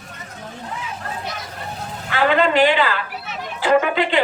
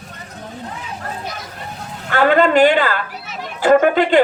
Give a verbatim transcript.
আমরা মেয়েরা ছোট থেকে